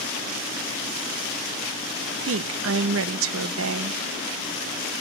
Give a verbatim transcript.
Speak, I am ready to obey.